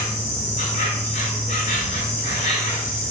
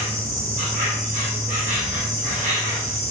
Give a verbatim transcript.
(no speech)